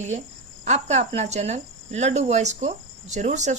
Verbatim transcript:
आपका अपना channel Laddu voice को जरूर सब्सक्राइब